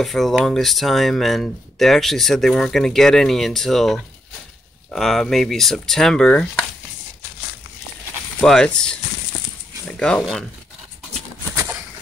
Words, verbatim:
for the longest time, and they actually said they weren't going to get any until uh, maybe September, but I got one.